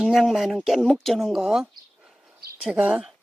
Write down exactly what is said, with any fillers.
영양 많은 깻묵 주는 거 제가